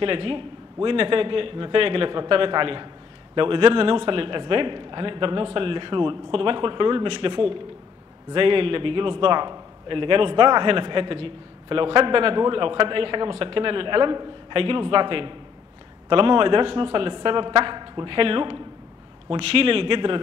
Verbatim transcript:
دي وايه النتائج النتائج اللي ترتبت عليها. لو قدرنا نوصل للاسباب هنقدر نوصل للحلول. خدوا بالكم الحلول مش لفوق زي اللي بيجي له صداع، اللي جاله صداع هنا في الحته دي، فلو خد بنادول او خد اي حاجه مسكنه للالم هيجي له صداع تاني. طالما ما قدرناش نوصل للسبب تحت ونحله ونشيل الجدر